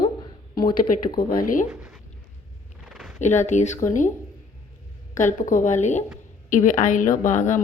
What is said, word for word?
మూత పెట్టుకోవాలి. ఇలా తీసుకొని కలుపుకోవాలి. ఇవి ఆయిల్లో బాగా